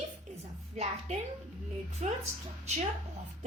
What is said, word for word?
is a flattened lateral structure of the